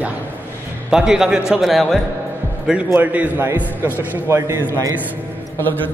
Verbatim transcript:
बाकी काफ़ी अच्छा बनाया हुआ है, build quality is nice, construction quality is nice, मतलब जो